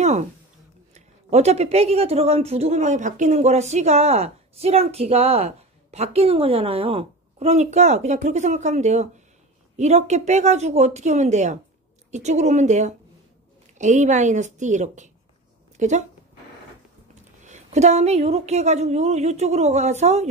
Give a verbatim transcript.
어차피 빼기가 들어가면 부두구망이 바뀌는 거라 C가 C랑 D가 바뀌는 거잖아요. 그러니까 그냥 그렇게 생각하면 돼요. 이렇게 빼가지고 어떻게 오면 돼요? 이쪽으로 오면 돼요. A 마이너스 D 이렇게. 그죠? 그 다음에 요렇게 해가지고 요, 요쪽으로 가서